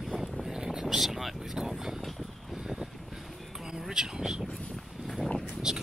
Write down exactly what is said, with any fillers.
And of course tonight we've got Grime Originals. Let's go.